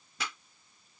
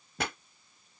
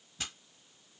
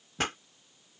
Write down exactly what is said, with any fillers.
(no speech)